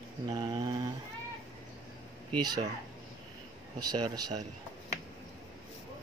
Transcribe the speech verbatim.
na piso Jose Rizal.